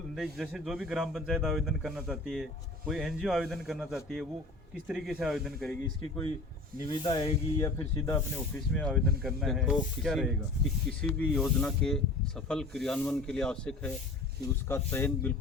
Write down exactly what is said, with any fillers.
जैसे जो भी ग्राम पंचायत आवेदन करना चाहती है, कोई एनजीओ आवेदन करना चाहती है, वो किस तरीके से आवेदन करेगी? इसकी कोई निविदा आएगी या फिर सीधा अपने ऑफिस में आवेदन करना है? क्या रहेगा? कि किसी भी योजना के सफल क्रियान्वयन के लिए आवश्यक है कि उसका चयन बिल्कुल